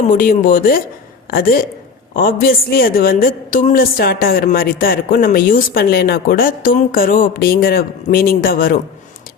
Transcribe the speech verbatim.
முடியும் போது அது ஆப்வியஸ்லி அது வந்து தும்ல ஸ்டார்ட் ஆகிற மாதிரி தான் இருக்கும். நம்ம யூஸ் பண்ணலைன்னா கூட தும் கரோ அப்படிங்கிற மீனிங் தான் வரும்.